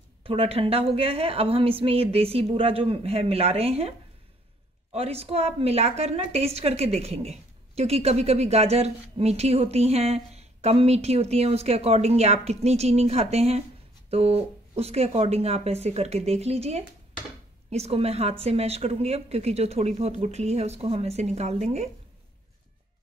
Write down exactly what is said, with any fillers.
थोड़ा ठंडा हो गया है। अब हम इसमें ये देसी बूरा जो है मिला रहे हैं और इसको आप मिलाकर ना टेस्ट करके देखेंगे, क्योंकि कभी कभी गाजर मीठी होती हैं, कम मीठी होती हैं, उसके अकॉर्डिंग या आप कितनी चीनी खाते हैं तो उसके अकॉर्डिंग आप ऐसे करके देख लीजिए। इसको मैं हाथ से मैश करूंगी अब, क्योंकि जो थोड़ी बहुत गुठली है उसको हम ऐसे निकाल देंगे।